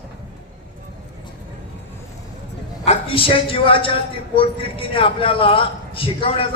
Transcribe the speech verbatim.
अतिशय जीवाच्या पोटतिडकीने आपल्याला शिकवण्याचा